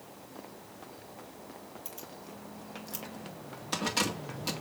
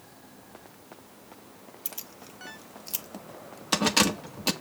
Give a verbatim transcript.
(no speech)